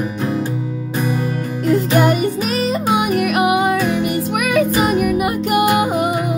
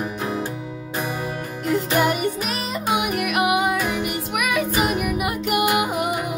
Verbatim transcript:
You've got his name on your arm, his words on your knuckle.